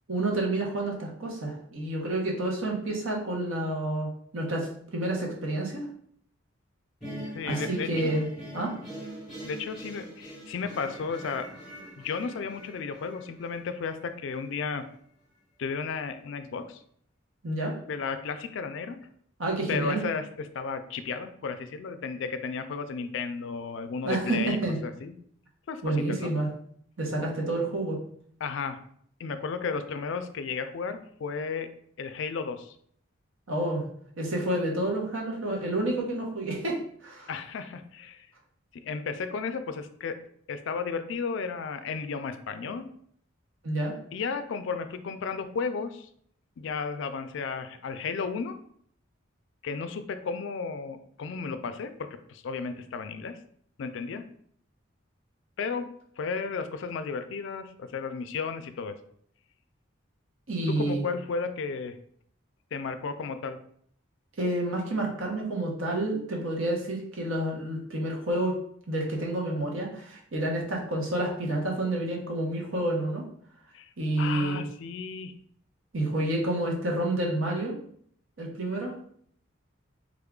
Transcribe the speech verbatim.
uno termina jugando estas cosas. Y yo creo que todo eso empieza con la- nuestras primeras experiencias. Sí, de, Así de, que, ¿ah? de hecho sí, me- sí me pasó, o sea, yo no sabía mucho de videojuegos, simplemente fue hasta que un día tuve una, una Xbox, ¿Ya? de la clásica, la negra, Ah, qué pero esa genial. estaba chipeada, por así decirlo, de, ten- de que tenía juegos de Nintendo, alguno de Play y cosas así. Pues cositas, ¿no? Buenísima. Le sacaste todo el jugo. Ajá. Y me acuerdo que de los primeros que llegué a jugar fue el Halo dos. Oh, ese fue de todos los Halos, lo- el único que no jugué. Sí, empecé con eso, pues es que estaba divertido, era en idioma español. ¿Ya? Y ya conforme fui comprando juegos, ya avancé a- al Halo uno, que no supe cómo, cómo me lo pasé, porque pues obviamente estaba en inglés, no entendía. Pero fue de las cosas más divertidas, hacer las misiones y todo eso. ¿Tú como Y cuál fue la que te marcó como tal? eh, más que marcarme como tal, te podría decir que la- el primer juego del que tengo memoria eran estas consolas piratas donde venían como mil juegos en uno. Ah, Y, sí. y jugué como este ROM del Mario, el primero.